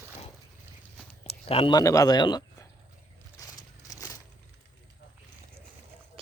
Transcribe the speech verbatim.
গান মানে বাজায়ও না।